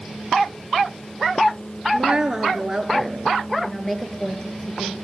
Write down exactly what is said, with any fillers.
Tomorrow I'll go out early, and I'll make a point of keeping